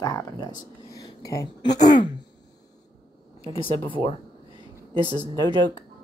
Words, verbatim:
that happened, guys. Okay. Like I said before, this is no joke.